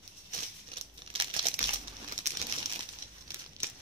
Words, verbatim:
(no speech)